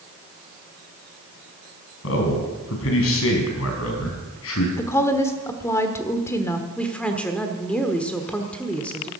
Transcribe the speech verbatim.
Oh, for pity's sake, my brother, treat. The colonists applied to Ootina. We French are not nearly so punctilious as you